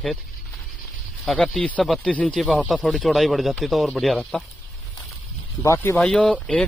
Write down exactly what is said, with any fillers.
खेत। अगर तीस से बत्तीस इंची पर होता, थोड़ी चौड़ाई बढ़ जाती तो और बढ़िया रहता। बाकी भाइयों एक